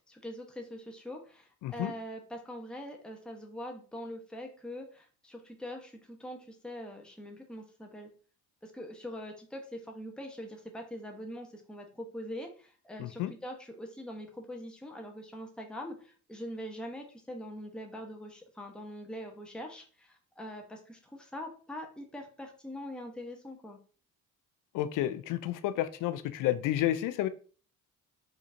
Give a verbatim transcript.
sur les autres réseaux sociaux, Mmh mh. heu, parce qu'en vrai, heu, ça se voit dans le fait que sur Twitter, je suis tout le temps, tu sais, heu, je sais même plus comment ça s'appelle. Parce que sur, heu, TikTok, c'est For You page, ça veut dire c'est pas tes abonnements, c'est ce qu'on va te proposer. Heu, Mmh sur mh. Twitter, je suis aussi dans mes propositions, alors que sur Instagram, je ne vais jamais, tu sais, dans l'onglet barre de reche enfin dans l'onglet recherche, heu, parce que je trouve ça pas hyper pertinent et intéressant, quoi. OK, tu le trouves pas pertinent parce que tu l'as déjà essayé, ça veut